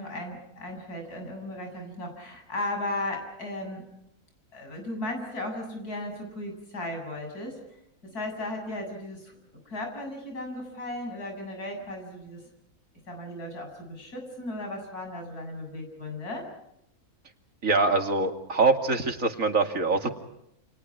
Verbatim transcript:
ein einfällt in irgendeinem Bereich habe ich noch. Aber, ähm, äh, du meintest ja auch, dass du gerne zur Polizei wolltest. Das heißt, da hat dir halt so dieses Körperliche dann gefallen oder generell quasi so dieses, ich sag mal, die Leute auch zu beschützen oder was waren da so deine Beweggründe? Ja, also hauptsächlich, dass man da viel Auto